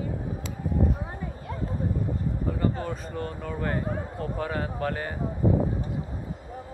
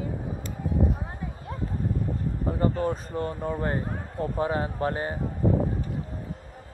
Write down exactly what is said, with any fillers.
Welcome to Oslo, Norway. Opera and ballet